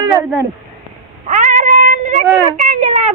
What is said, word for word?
আরে